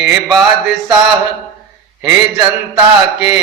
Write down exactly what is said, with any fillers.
हे बादशाह हे जनता के